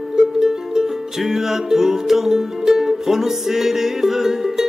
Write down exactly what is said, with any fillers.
Tu as pourtant prononcé des vœux